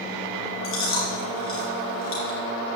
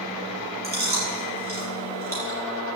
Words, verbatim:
(no speech)